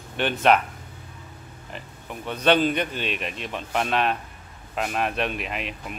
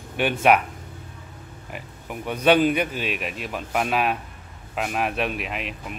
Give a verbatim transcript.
đơn giản. Đấy, không có dâng rất gì cả như bọn Pana. Pana dâng thì hay có